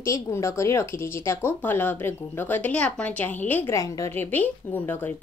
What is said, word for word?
T गुंड करी रखी दीजिए ताको भल भाबरे गुंड कर देली। आपण चाहिए ग्राइंडर रे भी गुंड कर